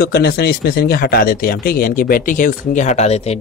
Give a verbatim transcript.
तो conduction spacing के हटा देते हैं हम, ठीक है, यानी कि बैटरी है उसके हटा देते हैं।